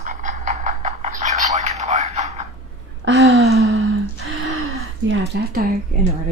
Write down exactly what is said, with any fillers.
It's just like in life. Ah, uh, you have to have dark in order